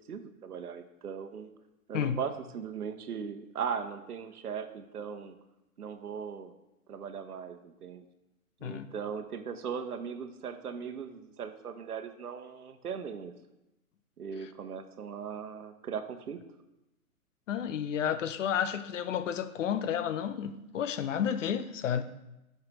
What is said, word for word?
Preciso trabalhar, então eu não Hum. posso simplesmente: "Ah, não tenho um chefe, então não vou trabalhar mais", entende. Uhum. Então tem pessoas, amigos certos amigos, certos familiares não entendem isso, e começam a criar conflito. Hã, e a pessoa acha que tu tem alguma coisa contra ela, não, poxa, nada a ver, sabe.